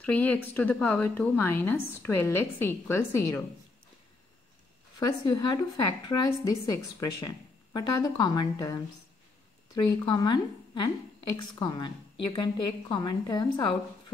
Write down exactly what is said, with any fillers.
three x to the power two minus twelve x equals zero. First you have to factorize this expression. What are the common terms? three common and x common. You can take common terms out from